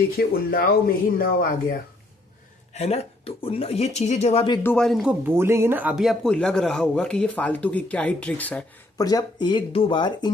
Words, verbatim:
देखिए उन्नाव में ही नाव आ गया है ना। तो ये चीजें जब आप एक दो बार इनको बोलेंगे ना, अभी आपको लग रहा होगा कि ये फालतू की क्या ही ट्रिक्स है, पर जब एक दो बार इन